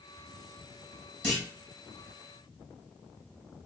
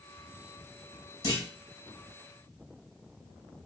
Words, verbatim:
(no speech)